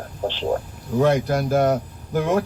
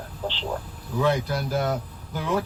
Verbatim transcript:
for sure. Right, and uh, the road